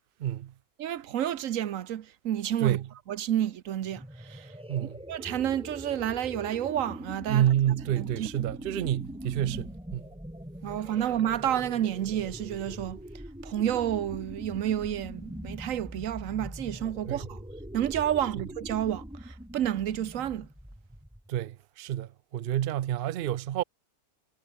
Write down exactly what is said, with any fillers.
嗯，因为朋友之间嘛，就你请我顿对，饭我请你一顿这样，嗯就才能就是来来有来有往啊，大家大家嗯嗯，对对，才能挺。是的，就是你的确是，嗯然后反正我妈到了那个年纪也是觉得说，朋友有没有也没太有必要，反正把自己生活过好，对能交往的就交往，不能的就算了。对，是的，我觉得这样挺好，而且有时候。